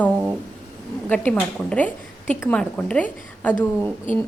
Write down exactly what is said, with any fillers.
ನಾವು ಗಟ್ಟಿ ಮಾಡಿಕೊಂಡ್ರೆ ತಿಕ್ ಮಾಡಿಕೊಂಡ್ರೆ ಅದು ಇನ್